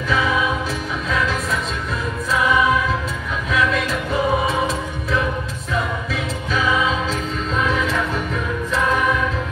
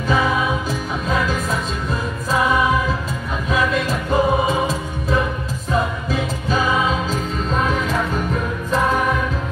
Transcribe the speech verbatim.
I'm having such a good time. I'm having a ball. Don't stop me now if you wanna have a good time.